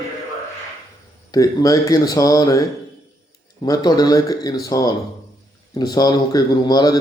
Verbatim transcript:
ਅਤੇ ਮੈਂ ਇੱਕ ਇਨਸਾਨ ਹੈ, ਮੈਂ ਤੁਹਾਡੇ ਨਾਲ ਇੱਕ ਇਨਸਾਨ ਇਨਸਾਨ ਹੋ ਕੇ ਗੁਰੂ ਮਹਾਰਾਜ